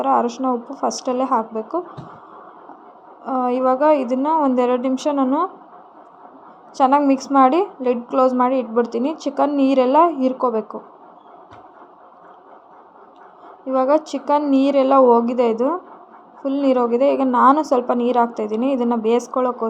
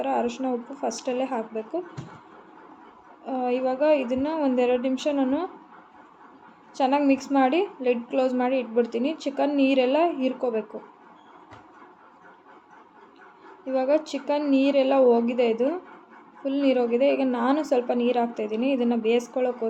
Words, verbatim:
ಅರಿಶಿನ ಉಪ್ಪು ಫಸ್ಟಲ್ಲೇ ಹಾಕಬೇಕು. ಇವಾಗ ಇದನ್ನು ಒಂದೆರಡು ನಿಮಿಷ ನಾನು ಚೆನ್ನಾಗಿ ಮಿಕ್ಸ್ ಮಾಡಿ ಲಿಡ್ ಕ್ಲೋಸ್ ಮಾಡಿ ಇಟ್ಬಿಡ್ತೀನಿ. ಚಿಕನ್ ನೀರೆಲ್ಲ ಹೀರ್ಕೋಬೇಕು. ಇವಾಗ ಚಿಕನ್ ನೀರೆಲ್ಲ ಹೋಗಿದೆ, ಇದು ಫುಲ್ ನೀರು ಹೋಗಿದೆ. ಈಗ ನಾನು ಸ್ವಲ್ಪ ನೀರು ಹಾಕ್ತಾಯಿದ್ದೀನಿ ಇದನ್ನು ಬೇಯಿಸ್ಕೊಳ್ಳೋಕೆ.